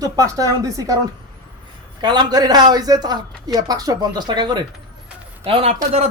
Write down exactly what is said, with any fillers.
তো পাঁচটা এখন দিছি কারণ কালামকারী রাখা হয়েছে পাঁচশো পঞ্চাশ টাকা করে। এখন আপনার যারা